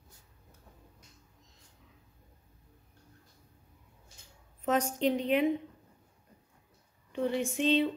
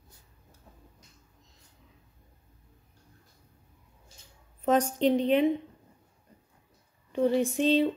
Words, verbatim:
First Indian to receive